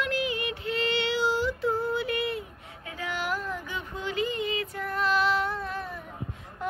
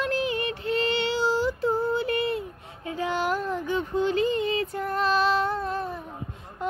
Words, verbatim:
ঢেউ তুলে রাগ ভুলি যায়।